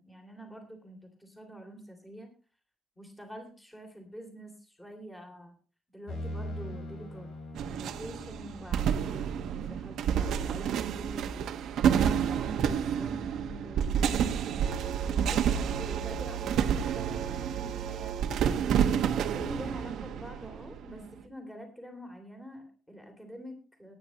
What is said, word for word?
يعني أنا برضه كنت اقتصاد علوم سياسية، واشتغلت شوية في الbusiness شوية، دلوقتي برضه telecommunication وبعدين دخلت ليها علاقة ببعض اه بس في مجالات كده معينة الأكاديميك